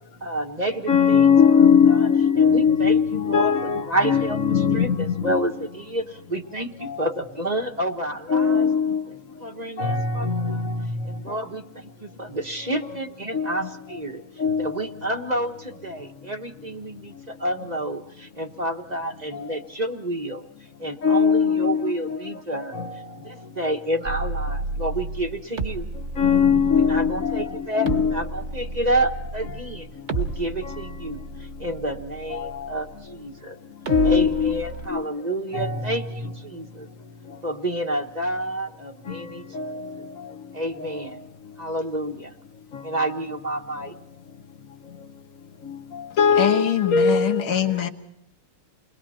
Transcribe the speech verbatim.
uh, negative things, Father God. And we thank you, Lord, for life, health, and strength as well as it is. We thank you for the blood over our lives that's covering us, Father God. And Lord, we thank you for the shifting in our spirit that we unload today, everything we need to unload. And Father God, and let your will and only your will be done this day in our lives. Lord, we give it to you. We're not going to take it back. We're not going to pick it up again. We give it to you in the name of Jesus. Amen. Hallelujah. Thank you, Jesus, for being a God of many chances. Amen. Hallelujah. And I yield my mic. Amen. Amen.